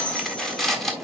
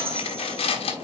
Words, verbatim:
(no speech)